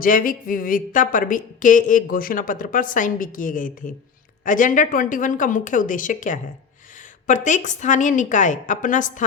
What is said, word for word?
जैविक विविधता पर भी के एक घोषणा पत्र पर साइन भी किए गए थे। एजेंडा इक्कीस का मुख्य उद्देश्य क्या है? प्रत्येक स्थानीय निकाय अपना स्थान